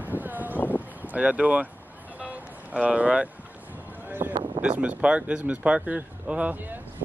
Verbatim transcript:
Hello. How y'all doing? Hello. All right. This is Miss Park. This is Miss Parker. Oh. Yeah.